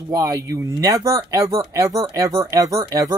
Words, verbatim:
Why you never, ever, ever, ever, ever, ever